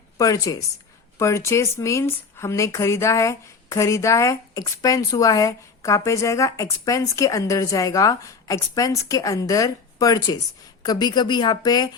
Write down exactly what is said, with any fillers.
Purchase, purchase means हमने खरीदा है, खरीदा है, एक्सपेंस हुआ है, कहाँ पे जाएगा, एक्सपेंस के अंदर जाएगा, एक्सपेंस के अंदर परचेस। कभी कभी यहाँ पे